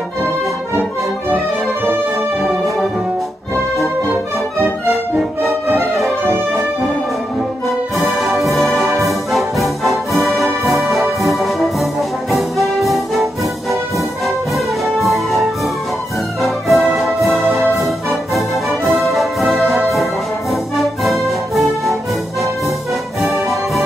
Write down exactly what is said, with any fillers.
(no speech)